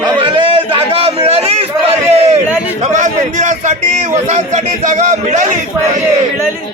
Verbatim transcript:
आम्हाला जागा मिळालीच पाहिजे, समाज मंदिरासाठी वसाहतीसाठी जागा मिळालीच पाहिजे.